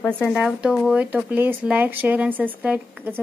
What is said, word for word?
પસંદ આવતો હોય તો પ્લીઝ લાઇક, શેર અને સબસ્ક્રાઈબ